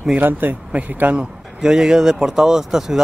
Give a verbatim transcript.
migrante mexicano. Yo llegué deportado a esta ciudad